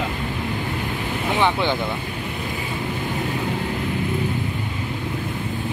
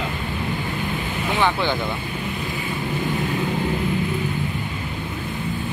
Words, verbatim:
Kamu ngaku ya, coba?